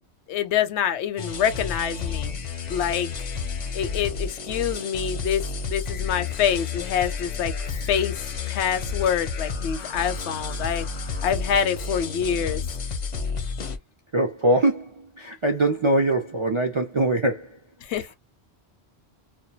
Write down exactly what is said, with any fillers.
it does not even recognize me. Like, it, it excuse me, this this is my face. It has this like face password, like these iPhones. I I've had it for years. Your phone? I don't know your phone. I don't know where.